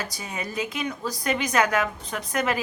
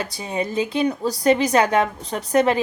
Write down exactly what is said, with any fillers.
अच्छे हैं, लेकिन उससे भी ज़्यादा सबसे बड़ी